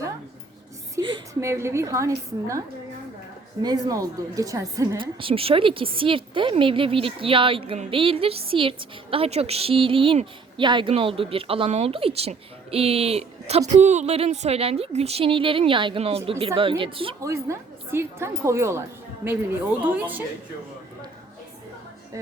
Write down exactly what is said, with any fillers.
Siirt Mevlevi Hanesi'nden mezun oldu geçen sene. Şimdi şöyle ki Siirt'te Mevlevilik yaygın değildir. Siirt daha çok Şiiliğin yaygın olduğu bir alan olduğu için e, tapuların söylendiği Gülşenilerin yaygın olduğu bir bölgedir. O yüzden Siirt'ten kovuyorlar Mevlevi olduğu için.